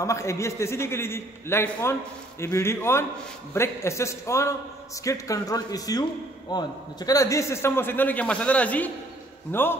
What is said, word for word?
Amak A B S tesi dikeli di. Light on, A B D on, brake assist on, skid control E C U on. Chakara this system of signal ke masala razi no